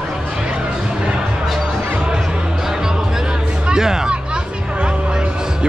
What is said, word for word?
Yeah.